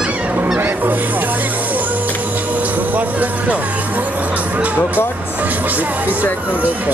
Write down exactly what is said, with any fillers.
Go-karts? Go-karts? fifty seconds go-kart.